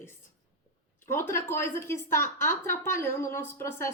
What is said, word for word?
Outra coisa que está atrapalhando o nosso processo